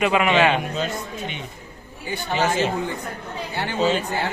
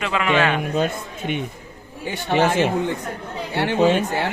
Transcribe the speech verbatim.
পারো না ভাই। এই শালা আগে ভুল লিখছে। এনে ভুল লিখছে।